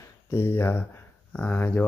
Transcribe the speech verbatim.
thì à, à, dù